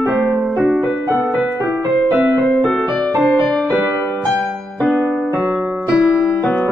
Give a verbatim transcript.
(no speech)